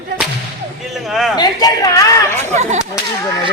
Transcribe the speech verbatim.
இல்லங்க